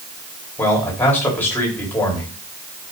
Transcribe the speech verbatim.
Well, I passed up a street before me.